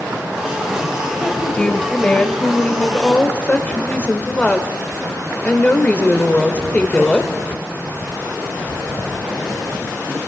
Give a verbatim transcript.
Huge demand for legal all specialty physical labs, and no reason in the world to think ill of.